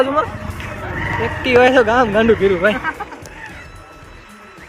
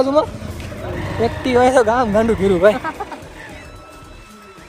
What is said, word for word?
વ્યક્તિ હોય તો ગામ ગાંડું કર્યું ભાઈ.